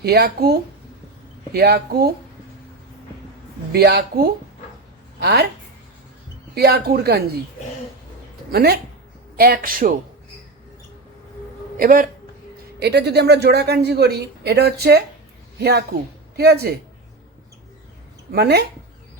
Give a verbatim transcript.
হেয়াকু হেয়াকু বিয়াকু আর পিয়াকুর কাঞ্জি মানে একশো। এবার এটা যদি আমরা জোড়া কাঞ্জি করি, এটা হচ্ছে হেয়াকু, ঠিক আছে, মানে